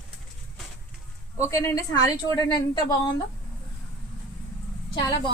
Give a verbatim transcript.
ఓకేనండి, సారీ చూడండి ఎంత బాగుందో, చాలా బాగుంది.